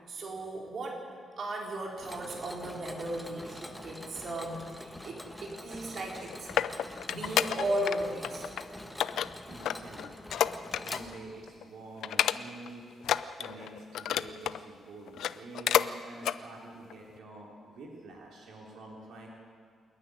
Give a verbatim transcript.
So, what are your thoughts on the weather lately? It's um, it, it feels like it's been all over the place. Some days it's warm and sunny, the next day it's cold and rainy, and it's starting to get your whiplash, you know, from trying